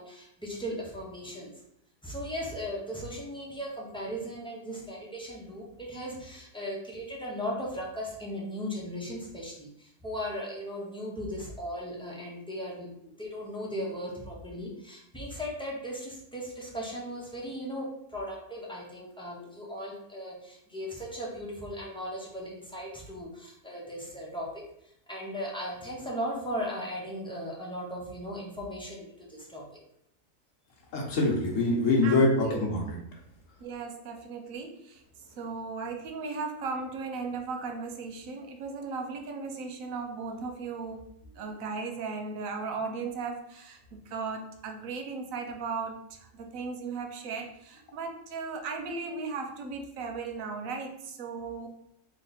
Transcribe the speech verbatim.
digital affirmations. So yes, uh, the social media comparison and this validation loop, it has uh, created a lot of ruckus in a new generation, especially who are uh, you know new to this all, uh, and they are they don't know their worth properly. Being said that, this dis- this discussion was very you know productive. I think um, you all uh, gave such a beautiful and knowledgeable insights to uh, this uh, topic, and uh, uh, thanks a lot for uh, adding uh, a lot of you know information to this topic. Absolutely. We, we enjoyed And talking about it. yes, definitely. So I think we have come to an end of our conversation. It was a lovely conversation of both of you uh, guys, and our audience have got a great insight about the things you have shared. But uh, I believe we have to bid farewell now, right? So